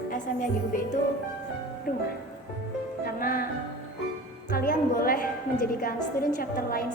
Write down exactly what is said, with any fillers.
S M Y G U B itu rumah, karena kalian boleh menjadikan student chapter lain